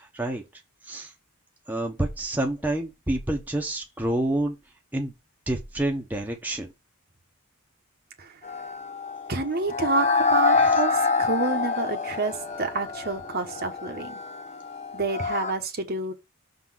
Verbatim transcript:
right? Uh, but sometimes people just grow in different direction. Can we talk about how school never addressed the actual cost of living? They'd have us to do